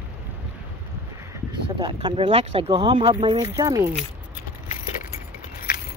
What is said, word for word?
So that I can relax. I go home, have my meat jamming.